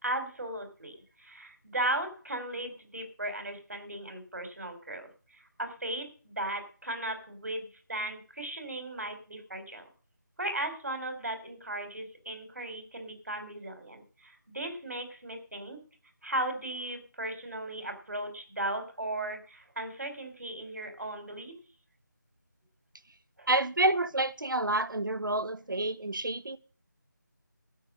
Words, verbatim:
Absolutely. Doubt can lead to deeper understanding and personal growth. A faith that cannot withstand questioning might be fragile, whereas one of that encourages inquiry can become resilient. This makes me think, how do you personally approach doubt or uncertainty in your own beliefs? I've been reflecting a lot on the role of faith in shaping